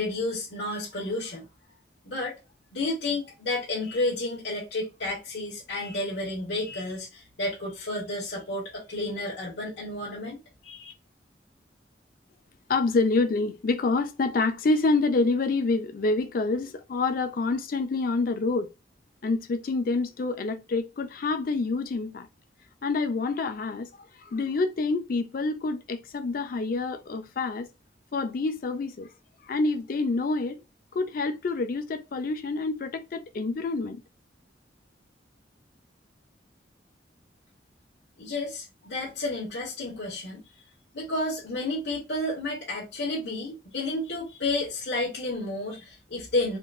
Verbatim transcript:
reduce noise pollution. But do you think that encouraging electric taxis and delivering vehicles that could further support a cleaner urban environment? Absolutely, because the taxis and the delivery ve- vehicles are uh, constantly on the road, and switching them to electric could have the huge impact. And I want to ask, do you think people could accept the higher uh, fares for these services? And if they know it, could help to reduce that pollution and protect that environment? Yes, that's an interesting question because many people might actually be willing to pay slightly more if they